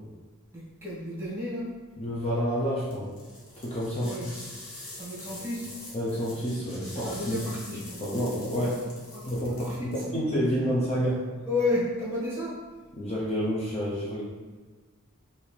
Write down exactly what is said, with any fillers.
Quel, le dernier là? Le Valhalla, je crois. Un truc comme ça. Avec son fils? Avec son fils, ouais. Ah, il est parti. Pardon, ouais. Parti, c'est Vinland Saga. Ouais, t'as pas dit ça? Jacques Derouche, je